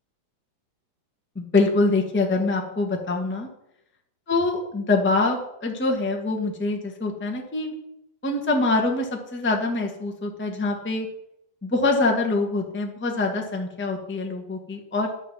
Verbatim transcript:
बिल्कुल, देखिए अगर मैं आपको बताऊँ ना, तो दबाव जो है वो मुझे जैसे होता है ना कि उन समारोह में सबसे ज़्यादा महसूस होता है जहाँ पे बहुत ज़्यादा लोग होते हैं, बहुत ज़्यादा संख्या होती है लोगों की और